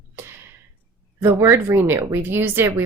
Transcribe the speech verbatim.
The word renew, we've used it, we've